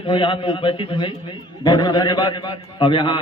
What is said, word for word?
यहाँ पे उपस्थित हुए बहुत बहुत धन्यवाद। अब यहाँ